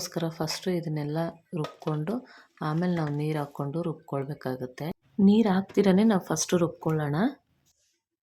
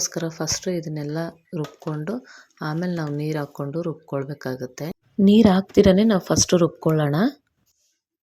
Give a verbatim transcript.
ಅದಕ್ಕೋಸ್ಕರ ಫಸ್ಟು ಇದನ್ನೆಲ್ಲ ರುಬ್ಕೊಂಡು ಆಮೇಲೆ ನಾವು ನೀರು ಹಾಕ್ಕೊಂಡು ರುಬ್ಕೊಳ್ಬೇಕಾಗುತ್ತೆ. ನೀರು ಹಾಕ್ತಿರೇ ನಾವು ಫಸ್ಟು ರುಬ್ಕೊಳ್ಳೋಣ.